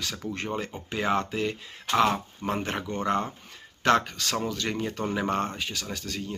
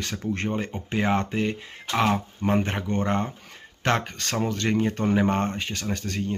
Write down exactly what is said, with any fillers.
se používaly opiáty a mandragora, tak samozřejmě to nemá ještě s anestezií